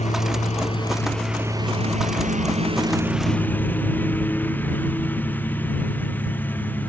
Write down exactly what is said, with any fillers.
(no speech)